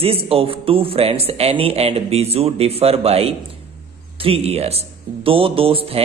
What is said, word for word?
Edges of to friends any and Biju differ by three years. दो दोस्त हैं